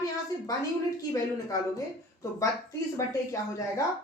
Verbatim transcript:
यहाँ से one unit की वैल्यू निकालोगे तो बत्तीस बटे क्या हो जाएगा